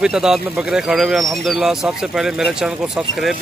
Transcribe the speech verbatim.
तादाद में बकरे खड़े हुए अल्हम्दुलिल्लाह। सबसे पहले मेरे चैनल को सब्सक्राइब